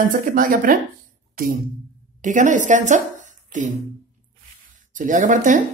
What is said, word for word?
Answer कितना आ गया friend? तीन। ठीक है ना, इसका आंसर तीन। चलिए आगे बढ़ते हैं।